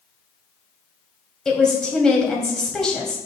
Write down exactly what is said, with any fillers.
It was timid and suspicious,